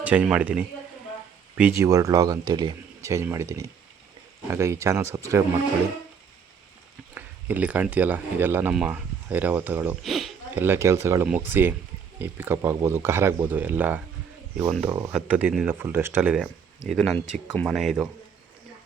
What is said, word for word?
Change ಮಾಡಿದ್ದೀನಿ. P G world log ಅಂತೇಳಿ change ಮಾಡಿದ್ದೀನಿ. ಹಾಗಾಗಿ ಚಾನಲ್ ಸಬ್ಸ್ಕ್ರೈಬ್ ಮಾಡ್ಕೊಳ್ಳಿ. ಇಲ್ಲಿ ಕಾಣ್ತೀಯಲ್ಲ, ಇದೆಲ್ಲ ನಮ್ಮ ಐರಾವತಗಳು. ಎಲ್ಲ ಕೆಲಸಗಳು ಮುಗಿಸಿ ಈ ಪಿಕಪ್ ಆಗ್ಬೋದು, ಕಾರ್ ಆಗ್ಬೋದು, ಎಲ್ಲ ಈ ಒಂದು ಹತ್ತು ದಿನದಿಂದ ಫುಲ್ ರೆಸ್ಟಲ್ಲಿದೆ. ಇದು ನನ್ನ ಚಿಕ್ಕ ಮನೆ. ಇದು